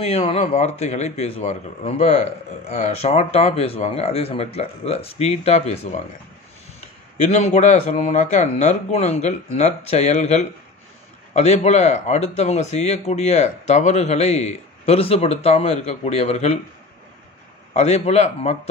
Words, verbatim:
உண்மையான வார்த்தைகளை பேசுவார்கள். ரொம்ப ஷார்ட்டாக பேசுவாங்க, அதே சமயத்தில் ஸ்பீட்டாக பேசுவாங்க. இன்னும் கூட சொல்லணும்னாக்கா நற்குணங்கள், நற்செயல்கள், அதே போல் அடுத்தவங்க செய்யக்கூடிய தவறுகளை பெருசுபடுத்தாமல் இருக்கக்கூடியவர்கள், அதே போல் மற்ற